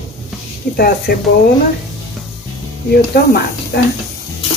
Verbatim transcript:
Aqui tá a cebola e o tomate, tá?